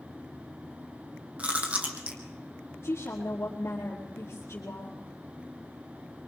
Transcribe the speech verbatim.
You shall know what manner of beast you are.